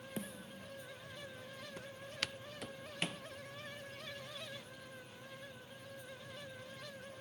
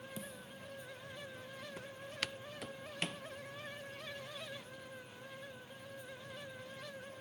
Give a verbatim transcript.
(no speech)